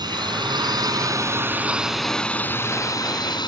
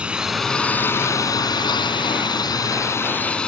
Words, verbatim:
(no speech)